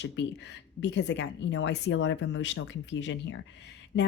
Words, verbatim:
should be. Because again, you know, I see a lot of emotional confusion here. Now,